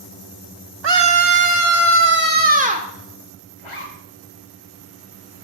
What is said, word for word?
(no speech)